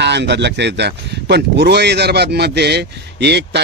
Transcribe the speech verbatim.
अंदाज लक्षात येतात. पण पूर्व विदर्भात मध्ये एक